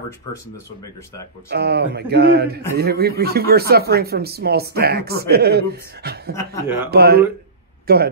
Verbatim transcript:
large person, this would make her stack look small. Oh my god, we, we, we're suffering from small stacks. Right, oops. Yeah, but go ahead.